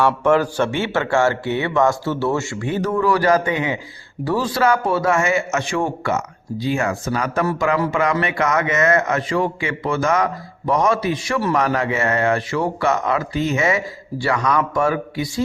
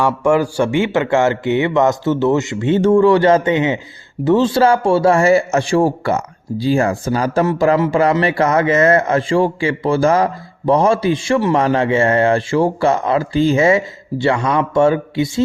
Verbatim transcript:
यहाँ पर सभी प्रकार के वास्तु दोष भी दूर हो जाते हैं। दूसरा पौधा है अशोक का। जी हाँ, सनातन परंपरा में कहा गया है अशोक के पौधा बहुत ही शुभ माना गया है। अशोक का अर्थ ही है जहाँ पर किसी